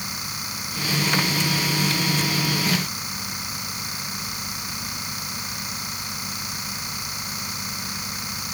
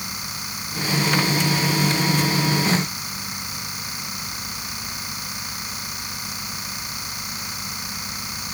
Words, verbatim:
(no speech)